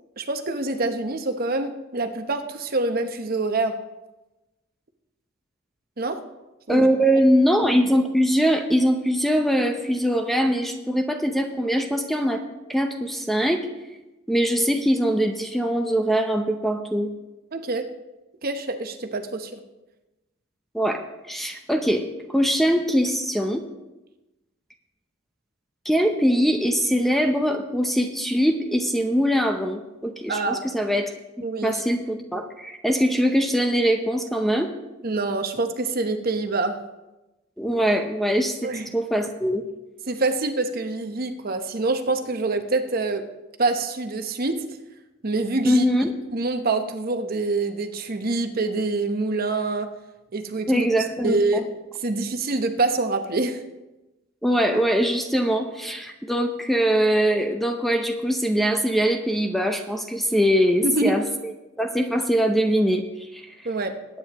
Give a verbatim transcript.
Je pense que aux États-Unis, ils sont quand même la plupart tous sur le même fuseau horaire, non? Je me trompe. Euh, non, ils ont plusieurs, ils ont plusieurs euh, fuseaux horaires, mais je pourrais pas te dire combien. Je pense qu'il y en a quatre ou cinq, mais je sais qu'ils ont de différents horaires un peu partout. Ok, ok, je j'étais pas trop sûre. Ouais. Ok, prochaine question. Quel pays est célèbre pour ses tulipes et ses moulins à vent? Ok, je pense que Ah, ça va être oui. facile pour toi. Est-ce que tu veux que je te donne les réponses quand même? Non, je pense que c'est les Pays-Bas. Ouais, ouais, c'était Ouais. trop facile. C'est facile parce que j'y vis, quoi. Sinon, je pense que j'aurais peut-être euh, pas su de suite. Mais vu que j'y vis, tout Mhm, le monde parle toujours des, des tulipes et des moulins et tout et tout. Donc, exactement. c'est c'est difficile de pas s'en rappeler. Ouais, ouais, justement. Donc, euh, donc ouais, du coup, c'est bien, c'est bien les Pays-Bas. Je pense que c'est, c'est assez, assez facile à deviner. Ouais.